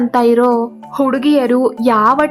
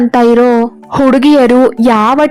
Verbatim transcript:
ಅಂತ ಇರೋ ಹುಡುಗಿಯರು ಯಾವ